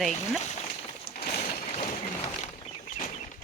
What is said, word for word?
Regne.